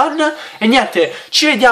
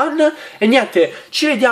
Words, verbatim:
E niente, ci vediamo.